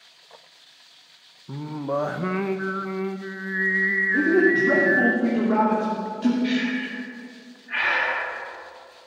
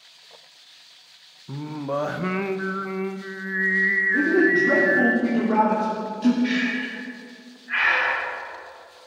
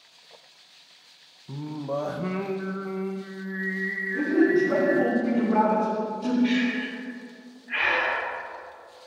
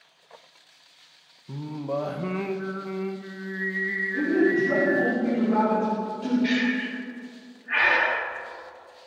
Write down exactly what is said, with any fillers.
Isn't it dreadful, Peter Rabbit, to...